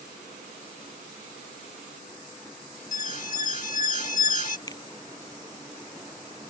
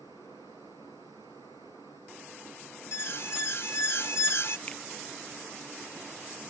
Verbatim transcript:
(no speech)